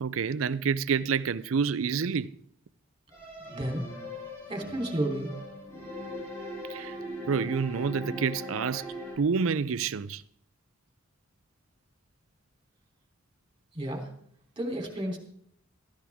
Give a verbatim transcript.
Okay, then kids get like confused easily. Then explain slowly. Bro, you know that the kids ask too many questions. Yeah. Then explain